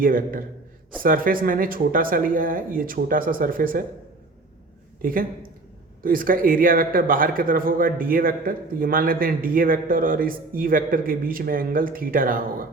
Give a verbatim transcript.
ये vector. Surface मैंने छोटा सा लिया है, ये छोटा सा सरफेस है, ठीक है। तो इसका एरिया वेक्टर बाहर की तरफ होगा डी ए वेक्टर। तो ये मान लेते हैं डी ए वेक्टर और इस ई वेक्टर के बीच में एंगल थीटा रहा होगा।